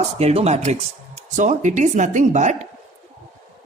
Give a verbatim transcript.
Gauss-Seidel matrix. So it is nothing but